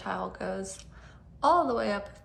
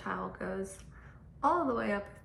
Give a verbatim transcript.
tile goes all the way up